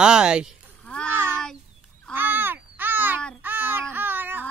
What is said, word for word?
I.